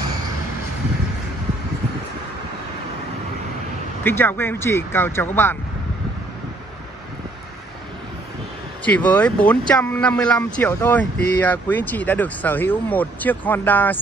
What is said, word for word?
Kính chào các anh chị, chào các bạn. Chỉ với bốn trăm năm mươi lăm triệu thôi thì quý anh chị đã được sở hữu một chiếc Honda